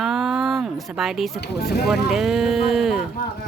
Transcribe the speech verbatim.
น้องสบายดีสุขสุขคนเด้อ